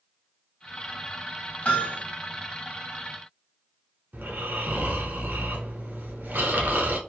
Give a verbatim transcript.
(no speech)